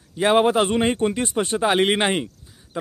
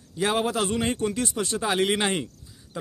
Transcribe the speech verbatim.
याबाबत अजूनही कोणतीही स्पष्टता आलेली नाही।